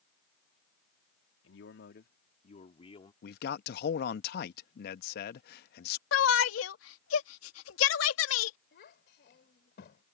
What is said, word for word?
And your motive? Your real... We've got to hold on tight, Ned said, and... Who are you? Get, get away from me!